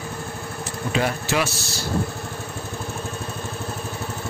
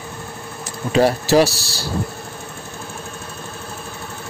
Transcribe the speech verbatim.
Udah jos.